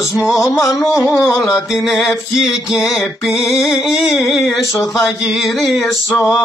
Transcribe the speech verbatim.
Μου μανούλα την ευχή και πίσω θα γυρίσω.